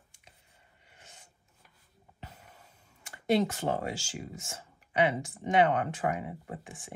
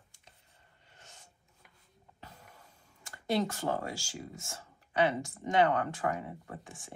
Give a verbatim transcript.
ink flow issues. And now I'm trying it with this